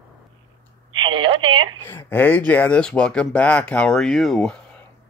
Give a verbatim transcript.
Hello there. Hey, Janice. Welcome back. How are you?